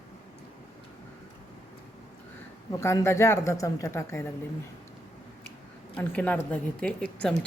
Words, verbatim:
मग अंदाजे अर्धा चमचा टाकायला लागले मी, आणखीन अर्धा घेते, एक चमचा